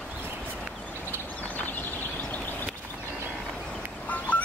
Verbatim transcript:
(no speech)